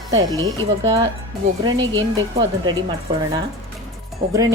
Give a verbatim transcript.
ಇರಲಿ. ಇವಾಗ ಒಗ್ಗರಣೆಗೆ ಏನು ಬೇಕೋ ಅದನ್ನು ರೆಡಿ ಮಾಡ್ಕೊಳ್ಳೋಣ. ಒಗ್ಗರಣೆ